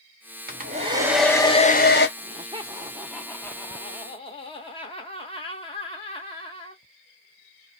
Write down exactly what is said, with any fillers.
(no speech)